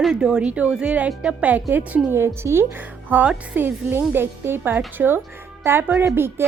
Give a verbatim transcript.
ডোরিটোজের একটা প্যাকেট নিয়েছি, hot sizzling দেখতেই পাচ্ছ। তারপরে বিকেল